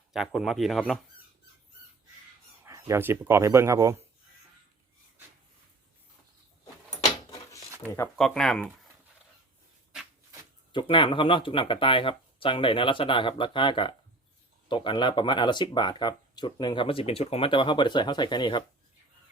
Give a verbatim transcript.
จากคนมาพีนะครับเนาะเดี๋ยวสิประกอบให้เบิ้งครับผมนี่ครับก๊อกน้ำจุกน้ำนะครับเนาะจุกน้ำกระต่ายครับสั่งได้ในรัชดาครับราคาก็ตกอันละประมาณอันละสิบบาทครับชุดหนึ่งครับมันจะเป็นชุดของมันแต่ว่าเขาบริใส่เขาใส่แค่นี้ครับ